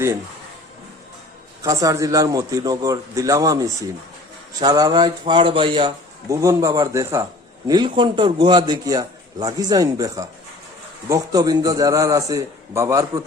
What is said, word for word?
দিন কাছাড় জেলার মতিনগর দিলামা মিছিল সারা রাত ফাড় বাইয়া ভুবন বাবার দেখা নীলকণ্ঠর গুহা দেখিয়া লাগি যাইন বেখা। ভক্তবৃন্দ যারা আছে বাবার প্রতি